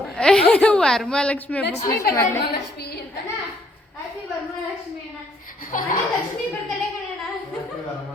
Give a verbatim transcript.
Varamahalakshmi Lakshmi Lakshmi happy Varamahalakshmi ಅಣ್ಣ Lakshmi birthday ಕಣಣ್ಣ.